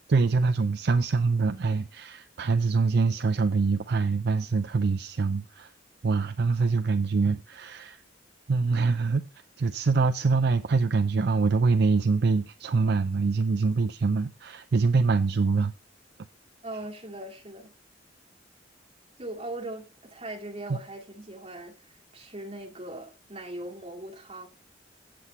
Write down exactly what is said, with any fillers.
对，就那种香香的，哎，盘子中间小小的一块，但是特别香，哇，当时就感觉，嗯，就吃到吃到那一块就感觉啊，我的味蕾已经被充满了，已经已经被填满，已经被满足了。嗯，是的，是的。就欧洲菜这边，我还挺喜欢吃那个奶油蘑菇汤。